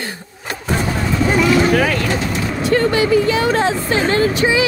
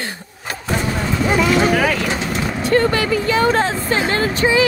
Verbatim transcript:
Two baby Yodas sitting in a tree.